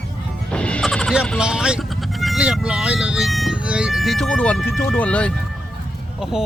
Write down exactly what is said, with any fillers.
เรียบร้อยเรียบร้อยเลยเลยทิชชู่ด่วนทิชชู่ด่วนเลยโอ้โห